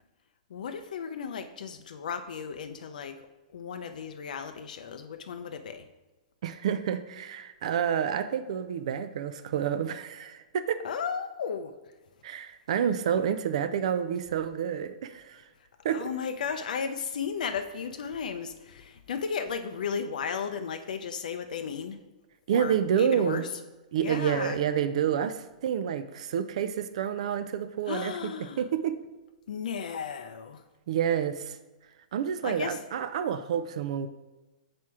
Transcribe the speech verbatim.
What if they were gonna like just drop you into like one of these reality shows? Which one would it be? uh, I think it would be Bad Girls Club. Oh, I am so into that. I think I would be so good. oh my gosh, I have seen that a few times. Don't they get like really wild and like they just say what they mean? Yeah, they Or even do. worse. Yeah, yeah, Yeah. yeah, they do. I've seen like suitcases thrown out into the pool and everything. No. Yes. I'm just I like, I, guess I, I would hope someone